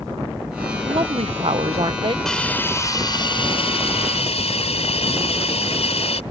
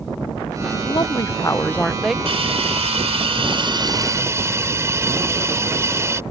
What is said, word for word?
Lovely flowers, aren't they?